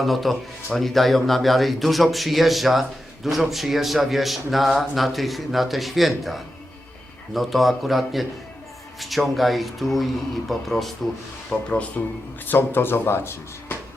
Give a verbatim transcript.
no to oni dają namiary i dużo przyjeżdża, dużo przyjeżdża, wiesz, na, na, tych, na te święta. No to akurat nie wciąga ich tu i, i po prostu, po prostu chcą to zobaczyć.